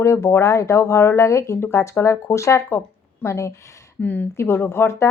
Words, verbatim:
করে বড়া, এটাও ভালো লাগে, কিন্তু কাঁচকলার খোসার মানে কি বলবো ভর্তা